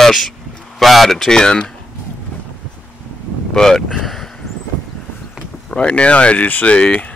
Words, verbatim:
size five to ten. But right now, as you see,